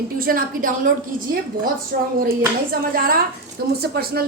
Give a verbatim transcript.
Tuition आपकी download कीजिए, बहुत स्ट्रांग हो रही है। नहीं समझ आ रहा तो मुझसे पर्सनल